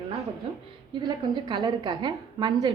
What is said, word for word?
கொஞ்சம் இதில் கொஞ்சம் கலருக்காக மஞ்சள்